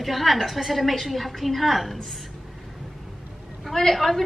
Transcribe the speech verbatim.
Your hand, that's why I said to make sure you have clean hands. I, I would